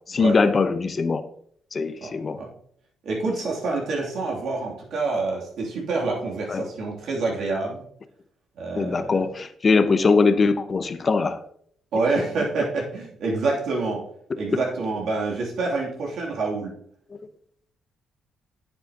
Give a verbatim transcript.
S'il ne gagne pas aujourd'hui, c'est mort. C'est c'est Ouais. mort. Écoute, ça sera intéressant à voir. En tout cas, heu, c'était super la Ouais, conversation, très agréable. vous êtes Heu, d'accord. J'ai l'impression qu'on est deux consultants là. ouais, exactement, exactement. Ben, j'espère à une prochaine, Raoul.